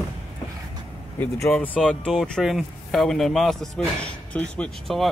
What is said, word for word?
We have the driver's side door trim, power window master switch, two switch type.